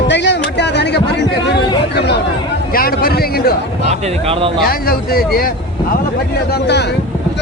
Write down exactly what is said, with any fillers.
Daily Mata Danica Parin, Yard Parin into Yard out there. Our Parin